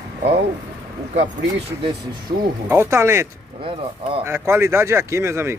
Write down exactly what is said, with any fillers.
Olha o capricho desse churro. Olha o talento. Tá vendo? Ó. A qualidade é aqui, meus amigos.